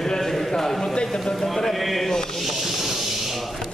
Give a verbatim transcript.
Non